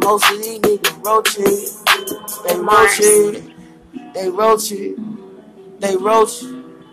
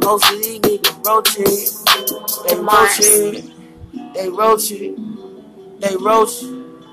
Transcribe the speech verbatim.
Most of these niggas rotate. They rotate. They rotate. They rotate.